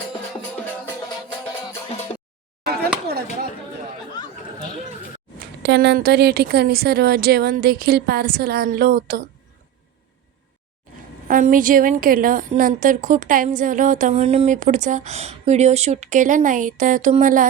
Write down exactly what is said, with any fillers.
त्यानंतर या ठिकाणी सर्व जेवण देखील पार्सल आणलं होतं. आम्ही जेवण केलं. नंतर खूप टाईम झाला होता म्हणून मी पुढचा व्हिडिओ शूट केला नाही. तर तुम्हाला